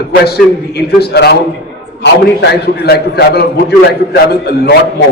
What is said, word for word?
The question, the interest around how many times would you like to travel, or would you like to travel a lot more?